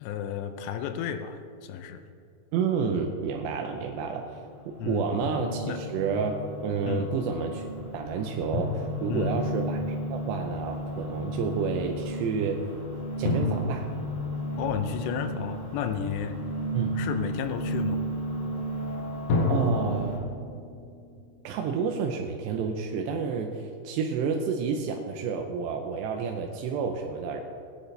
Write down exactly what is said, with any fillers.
呃，排个队吧，算是。嗯，明白了，明白了。我嗯，嘛，其那实嗯不怎么去打篮球。如果要是嗯，晚上的话呢，可能就会去健身房吧。哦，你去健身房，那你嗯，是每天都去吗？哦，差不多算是每天都去，但是其实自己想的是我我要练个肌肉什么的，